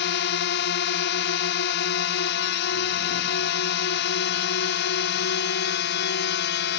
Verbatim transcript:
(no speech)